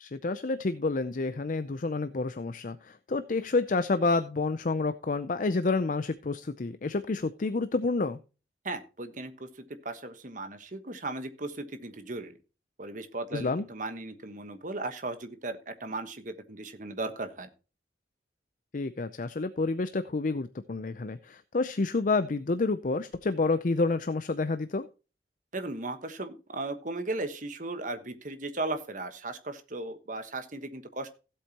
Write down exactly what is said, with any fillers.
সেটা আসলে ঠিক বললেন যে এখানে দূষণ অনেক বড় সমস্যা। তো টেকসই চাষাবাদ, বন সংরক্ষণ বা এই যে ধরেন মানসিক প্রস্তুতি এসব কি সত্যিই গুরুত্বপূর্ণ? হ্যাঁ, বৈজ্ঞানিক প্রস্তুতির পাশাপাশি মানসিক ও সামাজিক প্রস্তুতি কিন্তু জরুরি। পরিবেশ বদলালে বুঝলাম। কিন্তু মানিয়ে নিতে মনোবল আর সহযোগিতার একটা মানসিকতা কিন্তু সেখানে দরকার হয়। ঠিক আছে। আসলে পরিবেশটা খুবই গুরুত্বপূর্ণ এখানে। তো শিশু বা বৃদ্ধদের উপর সবচেয়ে বড় কী ধরনের সমস্যা দেখা দিত? দেখুন, মহাকর্ষ আ কমে গেলে শিশুর আর বৃদ্ধের যে চলাফেরা আর শ্বাসকষ্ট বা শ্বাস নিতে কিন্তু কষ্ট